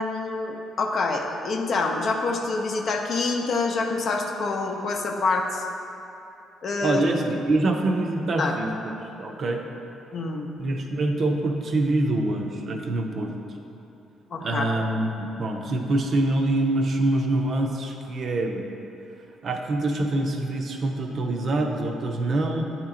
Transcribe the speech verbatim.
Ok, então, já foste visitar quintas, já começaste com, com essa parte? Olha, é assim, eu já fui visitar Não. quintas, ok? Hum, Neste momento estou por decidir duas aqui no Porto. ok. Ahm, pronto, e depois tenho ali umas, umas nuances que é. Há quintas que já têm serviços contratualizados, outras não.